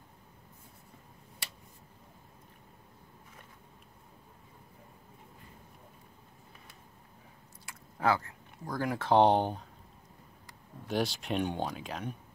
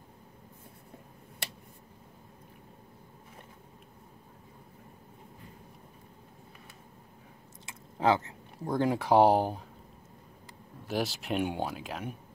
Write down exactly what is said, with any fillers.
Okay, we're going to call this pin one again.